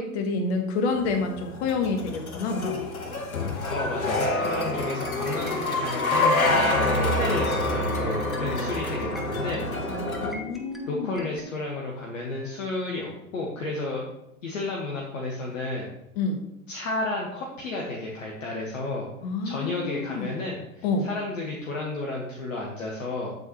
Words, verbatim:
들이 있는 그런 데만 좀 허용이 되겠구나. 로컬 레스토랑으로 가면은 술이 없고, 그래서 이슬람 문화권에서는 음. 차랑 커피가 되게 발달해서 아. 저녁에 가면은 어. 사람들이 도란도란 둘러 앉아서